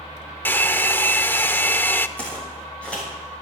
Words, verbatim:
(no speech)